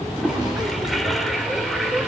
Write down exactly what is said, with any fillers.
(no speech)